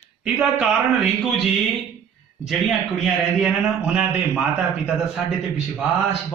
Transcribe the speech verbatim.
ਇਹਦਾ ਕਾਰਨ ਰਿੰਕੂ जी ਜਿਹੜੀਆਂ ਕੁੜੀਆਂ ਰਹਿੰਦੀਆਂ ਨੇ ਨਾ ਉਹਨਾਂ ਦੇ ਮਾਤਾ ਪਿਤਾ ਦਾ ਸਾਡੇ ਤੇ ਵਿਸ਼ਵਾਸ